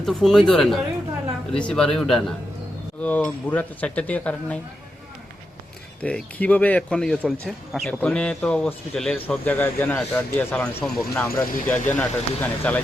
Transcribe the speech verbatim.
তো ফোনই ধরে না, রিসিভারই উঠায় না। তো বুড়াতে চারটা থেকে কারেন্ট নাই। তো কীভাবে এখন ইয়ে চলছে হাসপাতালে? তো হসপিটালের সব জায়গায় জেনারেটর দিয়ে চালানো সম্ভব না, আমরা দুইটা জেনারেটর দুখানে চালাই।